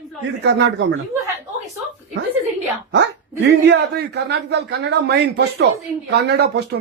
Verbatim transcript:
ಇದು Karnataka madam. Okay, so this is India. India ಅದು ಕರ್ನಾಟಕದಲ್ಲಿ Kannada main first, Kannada first.